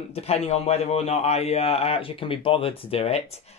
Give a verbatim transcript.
depending on whether or not I, uh, I actually can be bothered to do it.